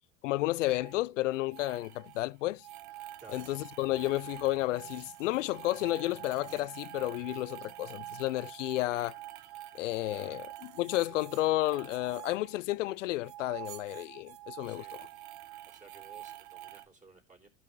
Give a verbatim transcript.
como algunos eventos, pero nunca en capital, pues. Claro. Entonces, cuando yo me fui joven a Brasil, no me chocó, sino yo lo esperaba que era así, pero vivirlo es otra cosa. Entonces, la energía, eh, mucho descontrol, eh, hay mucho, se siente mucha libertad en el aire y eso me gustó mucho. O sea que vos dominás no solo en España.